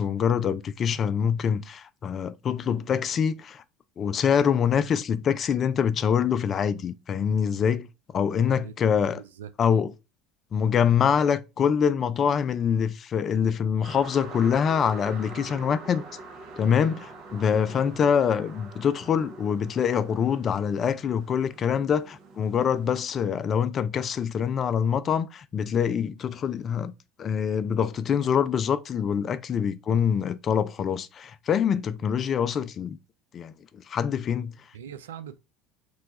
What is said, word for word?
بمجرد أبلكيشن ممكن آآ تطلب تاكسي وسعره منافس للتاكسي اللي أنت بتشاور له في العادي، فاهمني إزاي؟ أو إنك آه، إزاي؟ أو مجمّع لك كل المطاعم اللي في اللي في المحافظة كلّها على application واحد، تمام. ب فأنت بتدخل وبتلاقي عروض على الأكل وكل الكلام ده، بمجرد بس لو أنت مكسل ترن على المطعم بتلاقي تدخل ه آآ بضغطتين زرار بالضبط والأكل بيكون اتطلب خلاص. فاهم التكنولوجيا وصلت ل يعني لحد فين؟ هي ساعدت